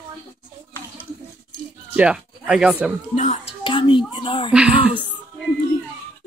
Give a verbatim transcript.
Yeah, I got them. Not coming in our house.